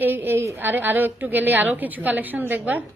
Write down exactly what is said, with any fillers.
এই এই আরো আরো একটু গেলে আরো কিছু কালেকশন দেখবা।